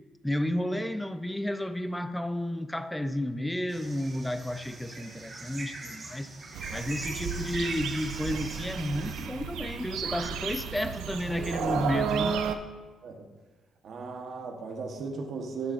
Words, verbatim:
Eu enrolei, não vi, resolvi marcar um cafezinho mesmo, um lugar que eu achei que ia ser interessante e tudo mais. Mas esse tipo de, de coisa assim é muito bom também, viu? Você tá super esperto também naquele movimento, hein? Ah, mas aceito você